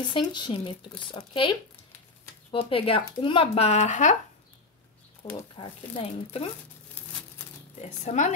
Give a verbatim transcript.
centímetros, ok? Vou pegar uma barra, colocar aqui dentro, dessa maneira.